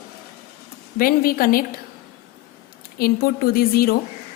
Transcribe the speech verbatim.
When we connect input to the zero,